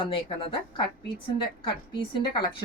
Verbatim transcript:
വന്നേക്കുന്നത് കട്ട് പീസിന്റെ കട്ട് പീസിന്റെ കളക്ഷൻ